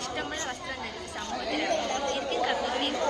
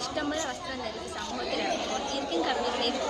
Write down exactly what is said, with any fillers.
ഇഷ്ടമുള്ള വസ്ത്രം ധരിച്ച് സമൂഹത്തിൽ ഇറങ്ങുമ്പോൾ ഈർക്കും കവിതകളെയും